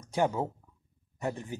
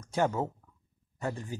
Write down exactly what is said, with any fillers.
تابعوا هذا الفيديو.